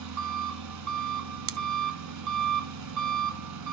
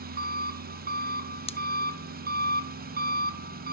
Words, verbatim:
(no speech)